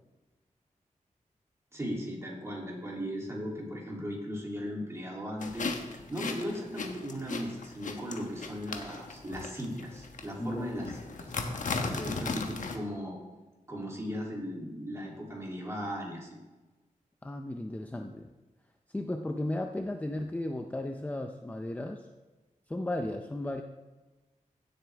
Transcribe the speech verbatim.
Sí, sí, tal cual, tal cual. Y es algo que, por ejemplo, incluso ya lo he empleado antes, no, no exactamente con una mesa, sino con lo que son las, las sillas, la forma de las sillas. Son como, como sillas de la época medieval y así. Ah, mira, interesante. Sí, pues porque me da pena tener que botar esas maderas. Son varias, son varias.